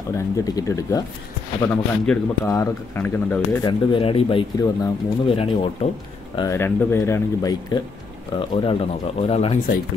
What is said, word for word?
ഒരു അഞ്ച് ടിക്കറ്റ് എടുക്കുക. അപ്പോൾ നമുക്ക് അഞ്ച് എടുക്കുമ്പോൾ കാറൊക്കെ കാണിക്കുന്നുണ്ട് അവർ. രണ്ട് പേരാണെങ്കിൽ ബൈക്കിൽ വന്നാൽ, മൂന്ന് പേരാണെങ്കിൽ ഓട്ടോ, രണ്ട് പേരാണെങ്കിൽ ബൈക്ക്, ഒരാളുടെ നോക്കാം, ഒരാളാണെങ്കിൽ സൈക്കിൾ.